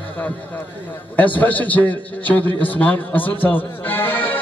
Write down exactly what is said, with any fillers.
S fashion Chaudhary Usman Aslam Saheb